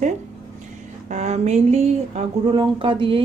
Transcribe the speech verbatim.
mainly গুঁড়ো লঙ্কা দিয়েই